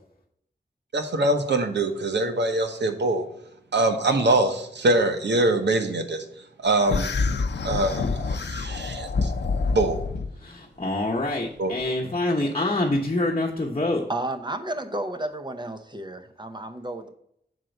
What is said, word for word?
That's what I was gonna do because everybody else said bull. Um, I'm lost, Sarah. You're amazing at this. Um, uh, bull. All right, bull. And finally, on. Did you hear enough to vote? Um, I'm gonna go with everyone else here. I'm I'm gonna go with